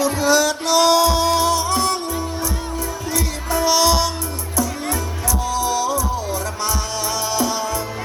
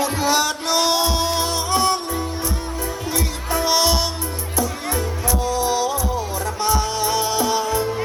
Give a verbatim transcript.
เถิดน้องพี่ต้องทรมาน